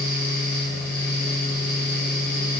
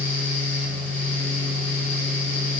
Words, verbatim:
(no speech)